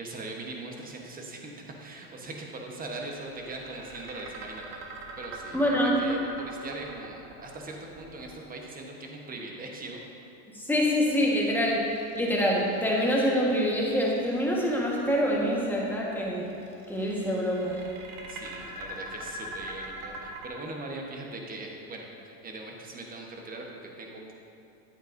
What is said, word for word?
El salario mínimo es trescientos sesenta, o sea que por un salario solo te quedan como cien dólares, imagínate. Pero sí, bueno, turistear hasta cierto punto en estos países siento que es un privilegio. Sí, sí, sí, literal, literal. Terminó siendo un privilegio, terminó siendo más caro venirse acá que, que irse a Europa. Sí, la verdad que es súper irónico. Pero bueno, María, fíjate que, bueno, de momento sí me tengo que retirar porque tengo